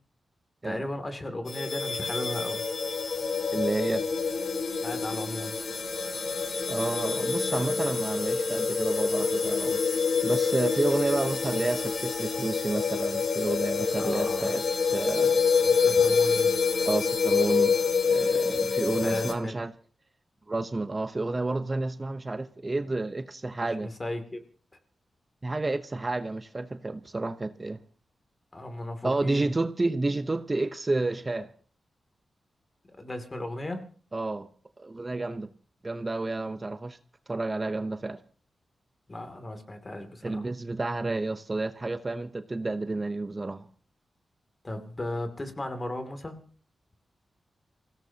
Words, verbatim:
تقريبا اشهر اغنيه دي انا مش حاببها قوي. اللي هي قاعد على العموم. اه بص عامة انا ما ماليش في قد كده برضه على فكرة أنا. بس في اغنية بقى مثلا اللي هي ستفلي فلوسي مثلا، في اغنية مثلا اللي هي اه بتاعت اه ستاموني. آه، في اغنية اسمها مش راسمن. عارف راسمن. اه في اغنية برضه تانية اسمها مش عارف ايه ده اكس مش حاجة. مسايكب. في حاجة اكس حاجة مش فاكر كانت بصراحة كانت ايه. او اه ديجي منافقين. توتي ديجي توتي اكس شاه. ده اسم الاغنيه. اه اغنية جامدة، جامدة اوي يعني، لو متعرفهاش تتفرج عليها، جامدة فعلا. لا انا ما سمعتهاش بصراحه. البيس بتاعها رايق يا اسطى، ديت حاجة فاهم انت، بتدي ادرينالين بصراحة. طب آه، بتسمع لمروان موسى؟